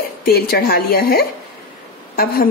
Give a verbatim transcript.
तेल चढ़ा लिया है। अब हम